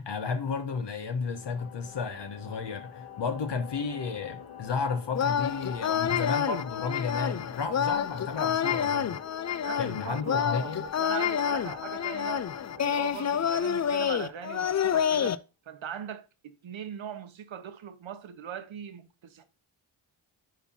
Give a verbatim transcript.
انا بحب برضه من الايام دي، بس انا كنت لسه يعني صغير. برضه كان في ظهر الفتره دي من زمان برضه رامي جمال، راح ظهر مع تامر عاشور، كان عنده اغنيه. فانت عندك اتنين نوع موسيقى دخلوا في مصر دلوقتي مكتسحين